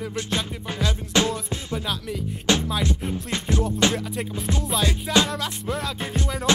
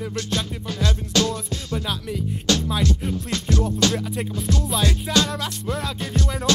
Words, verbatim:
rejected from heaven's doors, but not me. It's mighty, please get off of it. I take up a school like, sit down or I swear I'll give you an